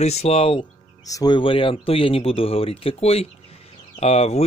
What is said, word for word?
прислал свой вариант, то я не буду говорить какой, а вы